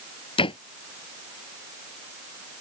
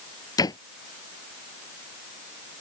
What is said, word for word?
(no speech)